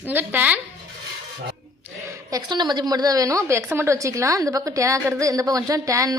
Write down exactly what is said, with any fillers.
இங்கே டேன் எக்ஸ்டோட மதிப்பு மட்டும் தான் வேணும். இப்போ எக்ஸை மட்டும் வச்சுக்கலாம். இந்த பக்கம் டென் ஆகிறது, இந்த பக்கம் கொஞ்சம் டேன்